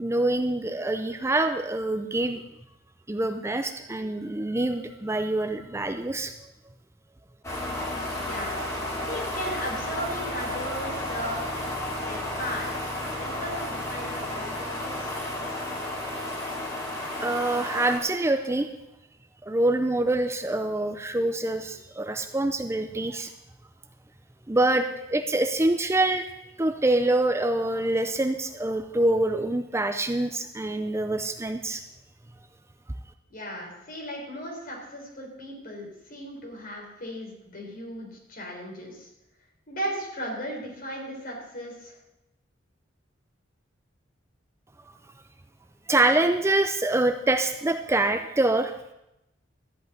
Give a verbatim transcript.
knowing uh, you have uh, gave your best and lived by your values. Yeah, you can observe in others uh, their path instead of defining themselves. Uh, absolutely. Role models uh, shows us responsibilities, but it's essential to tailor uh, lessons uh, to our own passions and our strengths. Yeah, see, like most successful people seem to have faced the huge challenges. Does struggle define the success? Challenges uh, test the character,